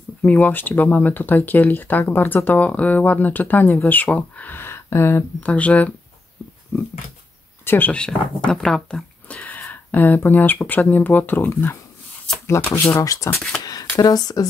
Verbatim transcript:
miłości, bo mamy tutaj kielich, tak? Bardzo to ładne czytanie wyszło. Także cieszę się, naprawdę. Ponieważ poprzednie było trudne dla koziorożca. Teraz